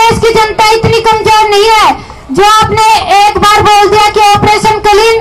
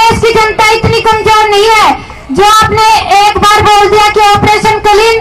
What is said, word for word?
देश की जनता इतनी कमजोर नहीं है जो आपने एक बार बोल दिया कि ऑपरेशन कलीन